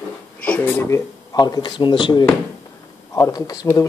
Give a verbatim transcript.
Şöyle bir arka kısmını da çevirelim. Arka kısmı da bu